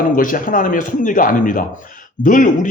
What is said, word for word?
하는 것이 하나님의 섭리가 아닙니다. 늘 우리